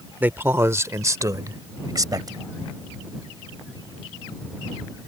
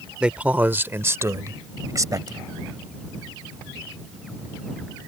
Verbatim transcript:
They paused and stood, expecting.